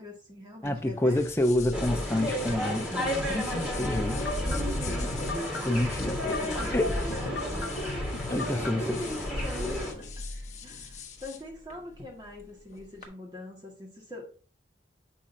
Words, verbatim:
Assim, ah, porque coisa que você usa constante com ela. Mas pensando o que mais, assim, lista de mudança, assim, se o seu...